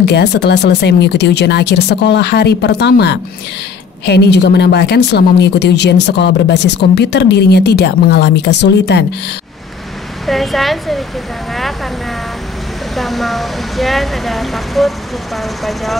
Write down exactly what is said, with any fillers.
setelah selesai mengikuti ujian akhir sekolah hari pertama. Henny juga menambahkan selama mengikuti ujian sekolah berbasis komputer dirinya tidak mengalami kesulitan. Perasaan sedikit lelah karena pertama ujian ada takut lupa-lupa jawab